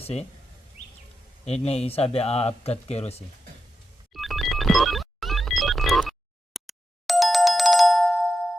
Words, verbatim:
છે એને હિસાબે આ આપઘાત કર્યો છે.